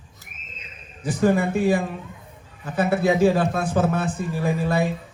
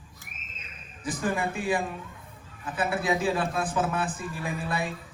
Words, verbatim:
Justru nanti yang akan terjadi adalah transformasi nilai-nilai